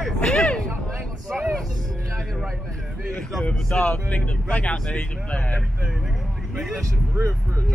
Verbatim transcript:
Dog, nigga, the fuck out there, he's a player. Make that shit for real, for real.